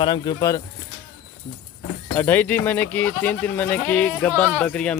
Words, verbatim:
farm के ऊपर ढाई तीन महीने की तीन तीन महीने की गब्बन बकरियां